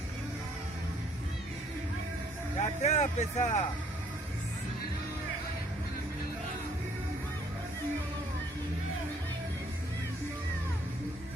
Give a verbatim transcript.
Kata pesa.